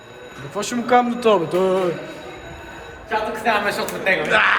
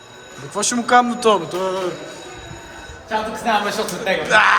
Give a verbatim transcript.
Як в вашому камну тобі, то... Часто кснями, що це tego.